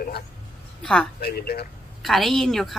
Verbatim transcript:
ค่ะได้ยินไหมครับค่ะได้ยินอยู่ค่ะ